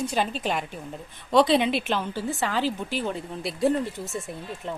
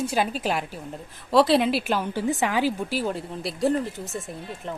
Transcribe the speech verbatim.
Clarity ఉండదు. ఓకేనండి, ఇట్లా ఉంటుంది శారీ బుట్టి కూడా. ఇదిగోండి దగ్గర నుండి చూసేసేయండి, ఇట్లా